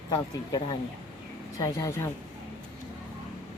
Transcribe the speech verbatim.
เก้าสี่ก็ได้เนี่ยใช่ใช่ใช่